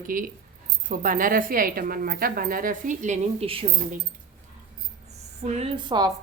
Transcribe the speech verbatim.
Banarasi item అనమాట. Banarasi linen tissue ఉంది, full soft